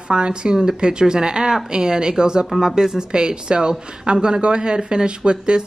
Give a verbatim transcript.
fine tune the pictures in an app and it goes up on my business page. So I'm going to go ahead and finish with this